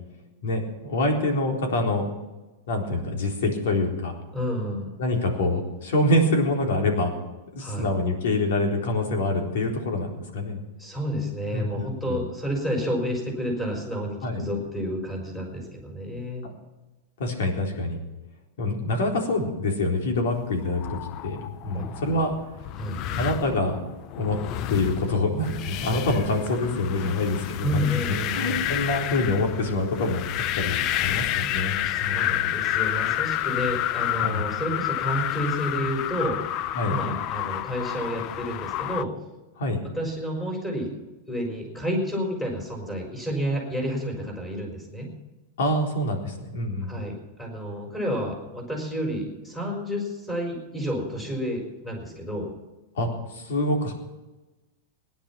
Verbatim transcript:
ね、お相手の方の、なんというか、実績というか、うん。何かこう、証明するものがあれば、素はい。直に受け入れられる可能性もあるっていうところなんですかね。そうですね。うんもう本うんうん。当それさえ証明してくれたら素直に聞はい。くぞっていう感じなんですけどね。あ、確かに確かに。でも、なかなかそうですよね、フィードバックいただくときって。もうそれは、はい。あなたが思っていることを、あなたの感想ですよね、じゃないですけど、なんかね、そんな風に思ってしまうこともあったりありますもんね。そうなんですよ。まさしくね、あはい。の、それこそ関係性で言うと、はい。今、あの、会社をやってるんですけど、はい。私のもう一人上に会長みたいな存在、一緒にややり始めた方がいるんですね。ああ、そうなんですね。うんうん。はい。あの、彼は私よりさんじゅっさい以上年上なんですけど、あ、すごく